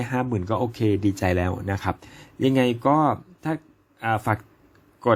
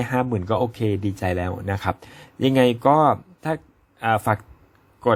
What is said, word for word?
ห้าหมื่นก็โอเคดีใจแล้วนะครับยังไงก็ถ้าฝาก